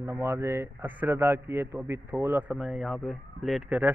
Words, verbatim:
नमाज असर अदा किए तो अभी थोड़ा समय यहाँ पे लेट के रेस्ट